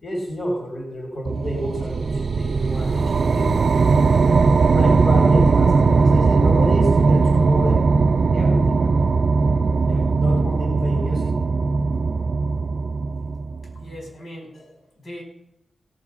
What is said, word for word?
Yesu nyoka original from the books and the one. Like by it, as I said, nowadays to get to know everything. Yeah, not only play music. Yes, I mean the